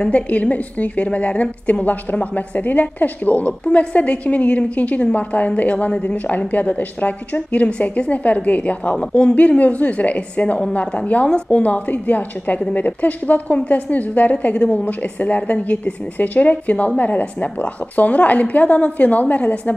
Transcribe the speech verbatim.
elmə üstünlük vermələrini stimullaşdırmaq məqsədi ilə təşkil olunub. Bu məqsəd iki min iyirmi ikinci ilin mart ayında elan edilmiş olimpiyadada iştirak üçün iyirmi səkkiz nəfər qeydiyyata alınıb. on bir mövzu üzrə esseni onlardan yalnız on altı iddiaçı təqdim edib. Təşkilat komitəsinin üzvləri təqdim olunmuş esselərdən yeddisini seçərək final mərhələsinə buraxıb. Sonra olimpiyadanın final mərhələsinə